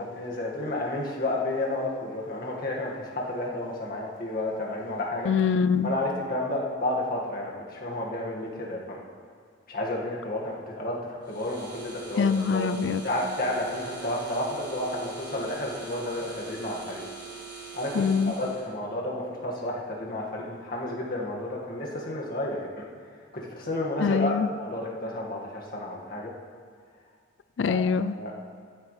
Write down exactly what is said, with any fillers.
ما امنش بقى بيا انا هو كده ما كانش حتى بيحضر مثلا معانا في ولا تمارين ولا حاجه. انا عرفت الكلام ده بعد فتره يعني ما كنتش فاهم هو بيعمل ليه كده. مش عايز اقول لك الوضع كنت اتردت في اختبار المفروض يا الاختبار نهار ابيض. تعرف تعرف فيه واحده واحده اللي هو احنا توصل لاخر الاختبار ده بقى تدريب مع الفريق. انا كنت مم. اتردت في الموضوع ده ومفروض خلاص واحد تدريب مع الفريق متحمس جدا للموضوع ده. كنت لسه سن صغير يعني كنت في السن المناسب بقى ايوه اللي هو كنت مثلا أربعتاشر سنه ولا حاجه. ايوه